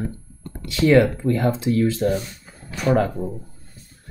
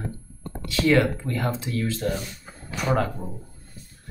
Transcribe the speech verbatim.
Here we have to use the product rule.